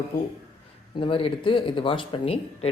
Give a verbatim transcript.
பூ இந்த மாதிரி எடுத்து இது வாஷ் பண்ணி